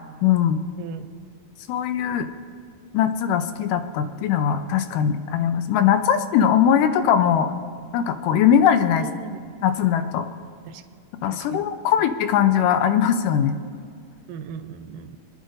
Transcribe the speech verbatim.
うん。で、そういう夏が好きだったっていうのは確かにあります。まあ、夏休みの思い出とかも、なんかこう、蘇るじゃないですか。夏になると。確か、だからそれ確かに。も込みって感じはありますよね。うんうんうんうん。